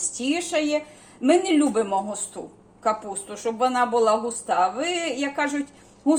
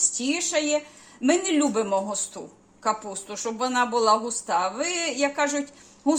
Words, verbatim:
Стішає. Ми не любимо густу капусту, щоб вона була густа. Ви, як кажуть,